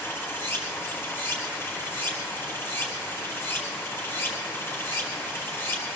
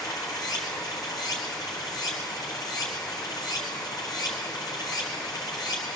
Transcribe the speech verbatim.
(no speech)